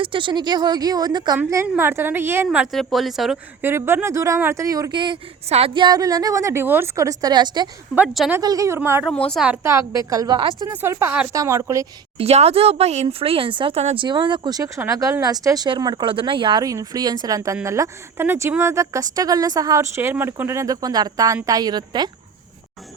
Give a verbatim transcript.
ಸ್ಟೇಷನ್ಗೆ ಹೋಗಿ ಒಂದು ಕಂಪ್ಲೇಂಟ್ ಮಾಡ್ತಾರೆ ಅಂದರೆ ಏನು ಮಾಡ್ತಾರೆ ಪೊಲೀಸವರು, ಇವರಿಬ್ಬರನ್ನ ದೂರ ಮಾಡ್ತಾರೆ. ಇವ್ರಿಗೆ ಸಾಧ್ಯ ಆಗಲಿಲ್ಲ ಅಂದರೆ ಒಂದು ಡಿವೋರ್ಸ್ ಕೊಡಿಸ್ತಾರೆ ಅಷ್ಟೇ. ಬಟ್ ಜನಗಳಿಗೆ ಇವ್ರು ಮಾಡಿರೋ ಮೋಸ ಅರ್ಥ ಆಗಬೇಕಲ್ವಾ, ಅಷ್ಟನ್ನು ಸ್ವಲ್ಪ ಅರ್ಥ ಮಾಡ್ಕೊಳ್ಳಿ. ಯಾವುದೇ ಒಬ್ಬ ಇನ್ಫ್ಲೂಯೆನ್ಸರ್ ತನ್ನ ಜೀವನದ ಖುಷಿ ಕ್ಷಣಗಳನ್ನ ಅಷ್ಟೇ ಶೇರ್ ಮಾಡ್ಕೊಳ್ಳೋದನ್ನ ಯಾರು ಇನ್ಫ್ಲೂಯೆನ್ಸರ್ ಅಂತ ಅನ್ನಲ್ಲ. ತನ್ನ ಜೀವನದ ಕಷ್ಟಗಳನ್ನ ಸಹ ಅವ್ರು ಶೇರ್ ಮಾಡ್ಕೊಂಡ್ರೆ ಅದಕ್ಕೊಂದು ಅರ್ಥ ಅಂತ ಇರುತ್ತೆ.